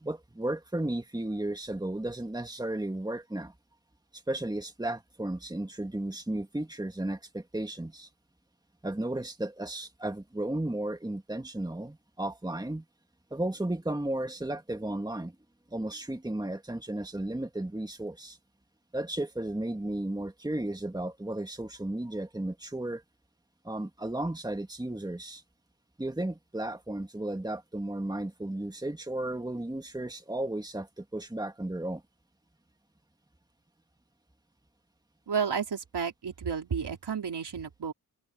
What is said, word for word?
What worked for me a few years ago doesn't necessarily work now, especially as platforms introduce new features and expectations. I've noticed that as I've grown more intentional offline, I've also become more selective online, almost treating my attention as a limited resource. That shift has made me more curious about whether social media can mature um, alongside its users. Do you think platforms will adapt to more mindful usage, or will users always have to push back on their own? Well, I suspect it will be a combination of both.